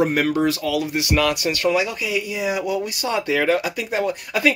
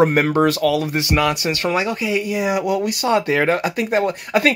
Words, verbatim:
remembers all of this nonsense from like, okay, yeah, well, we saw it there. I think that was, I think